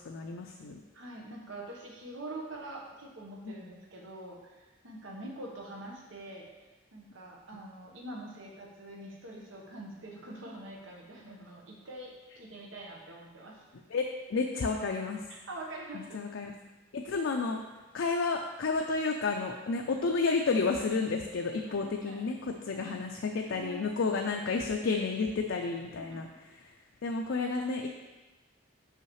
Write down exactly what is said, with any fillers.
くなります？うん。め、めっちゃわかります。めっちゃわかります。いつもあの、会話、会話というか、あのね、音のやり取りはするんですけど、一方的にね、こっちが話しかけたり、向こうがなんか一生懸命言ってたりみたいな。でもこれがね、